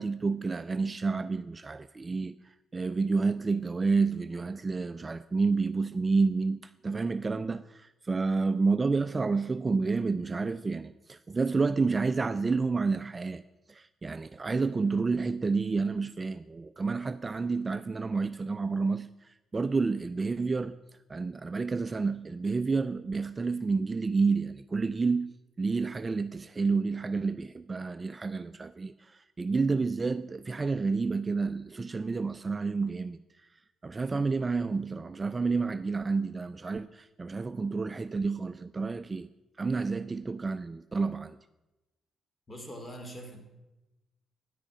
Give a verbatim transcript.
تيك توك، الأغاني الشعبي اللي مش عارف إيه، آآ فيديوهات للجواز، فيديوهات ل مش عارف مين بيبوس مين، مين أنت فاهم الكلام ده؟ فالموضوع بيأثّر على سلوكهم جامد مش عارف يعني، وفي نفس الوقت مش عايز أعزلهم عن الحياة، يعني عايز أكنترول الحتّة دي أنا مش فاهم، وكمان حتى عندي أنت عارف إن أنا معيد في جامعة برّه مصر، برضه ال الbehavior أن أنا بقى لي كذا سَنة، الbehavior بيختلف من جيل لجيل، يعني كل جيل ليه الحاجة اللي بتسحله، ليه الحاجة اللي بيحبها، ليه الحاجة اللي مش عارف إيه، الجيل ده بالذات في حاجة غريبة كده السوشيال ميديا مأثّرة عليهم جامد، أنا مش عارف أعمل إيه معاهم بصراحة، مش عارف أعمل إيه مع الجيل عندي ده، مش عارف يعني مش عارف أكنترول الحتّة دي خالص، أنت رأيك إيه؟ أمنع إزاي التيك توك عن الطلبة عندي؟ بُص والله أنا شايف إن